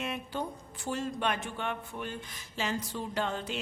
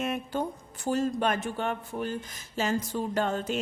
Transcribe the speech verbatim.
हैं तो फुल बाजू का फुल लेंथ सूट डालते हैं